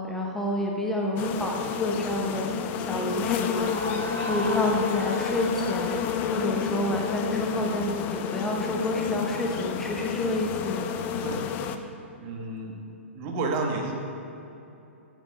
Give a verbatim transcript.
然后也比较容易保护这样的小蚊子，可以让你在睡前或者说晚饭之后，在你不要受过睡觉睡前实施这个意思吗？嗯，如果让你